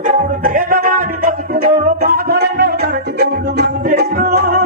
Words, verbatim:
పేదవాడి బతుకులో బాధలను తరచుకుంటూ